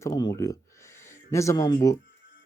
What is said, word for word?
tamam oluyor. Ne zaman bu